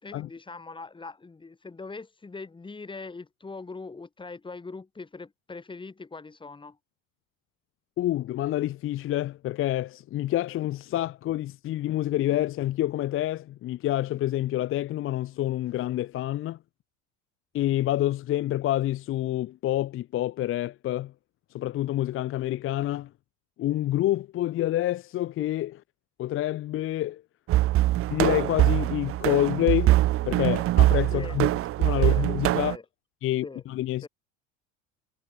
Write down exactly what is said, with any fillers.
E An- diciamo, la- la- di- se dovessi de- dire il tuo gruppo tra i tuoi gruppi pre- preferiti, quali sono? Uh, domanda difficile, perché s- mi piace un sacco di stili di musica diversi, anch'io come te, mi piace per esempio la techno, ma non sono un grande fan, e vado sempre quasi su pop, hip hop e rap, soprattutto musica anche americana. Un gruppo di adesso che potrebbe, ti direi quasi i Coldplay, perché apprezzo Sì, tantissimo la loro musica sì, e sì, uno dei miei sì.